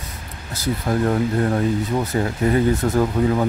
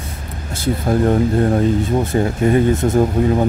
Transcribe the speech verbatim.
십팔 년 대회 나이 이십오 세 대회에 있어서 보기를